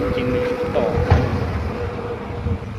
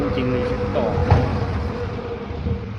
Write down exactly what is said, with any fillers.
Tingnan ito.